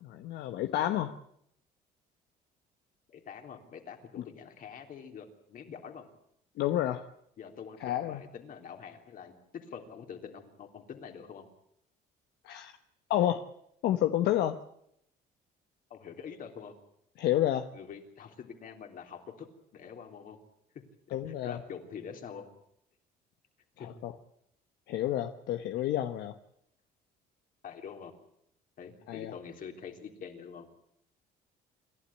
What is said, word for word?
khoảng ờ, bảy tám không? Bảy tám đúng không? Bảy tám thì cũng tôi nhận là khá, thì gần mép giỏi đúng không? Đúng rồi đó. Giờ tôi quan trọng Khá rồi. phải tính là đạo hàm hay là tích phân, ông có tự tin ông ông, ông tính này được không ông? Ông không? Ông sự công thức không? Ông hiểu cái ý tôi không ông? Hiểu rồi không? Người Việt học sinh Việt Nam mình là học công thức để qua môn không? Đúng rồi Rồi không? áp dụng thì để sao không? Thật không? Hiểu rồi không? Tôi hiểu ý ông rồi không? Thầy đúng không? Đấy, Hay thì không? tôi ngày xưa case y chang vậy đúng không?